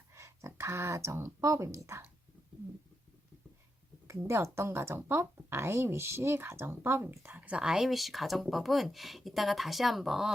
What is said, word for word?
자, 가정법입니다. 근데 어떤 가정법? I wish 가정법입니다. 그래서 I wish 가정법은 이따가 다시 한번